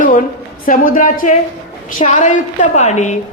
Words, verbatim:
समुद्राचे क्षारयुक्त पाणी